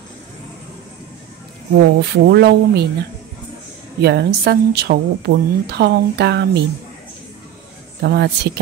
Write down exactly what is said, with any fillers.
和虎撈麵啊，養生草本湯加麵，咁啊切